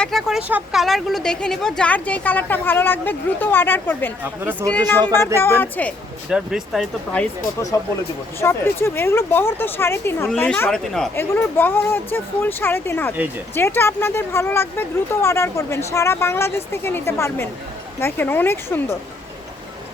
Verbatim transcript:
একটা করে সব কালারগুলো দেখে নিব, যার যেই কালারটা ভালো লাগবে দ্রুত অর্ডার করবেন। আপনারা ধৈর্য সহকারে দেখবেন, এটার বিস্তারিত প্রাইস কত সব বলে দিব। সবকিছু এগুলো বহর তো সাড়ে তিন হাত, তাই না? এগুলোর বহর হচ্ছে ফুল সাড়ে তিন হাত। যেটা আপনাদের ভালো লাগবে দ্রুত অর্ডার করবেন, সারা বাংলাদেশ থেকে নিতে পারবেন। দেখেন অনেক সুন্দর।